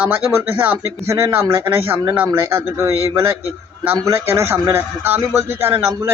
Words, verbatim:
আমাকে বলতেছে আপনি পিছনে নাম লেখেন, সামনে নাম লেখা, তো এই বলে নামগুলো কেন সামনে লেখেন? আমি বলতে চাই না নামগুলো